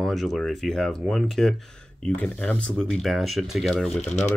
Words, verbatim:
modular. If you have one kit, you can absolutely bash it together with another